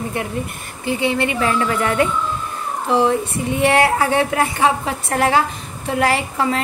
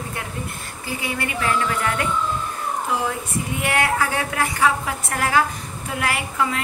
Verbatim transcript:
कर ली कि कहीं मेरी बैंड बजा दे। तो इसलिए अगर प्रैंक आपको अच्छा लगा तो लाइक कमेंट